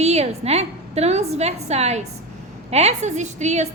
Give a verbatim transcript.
estrias, né, transversais. Essas estrias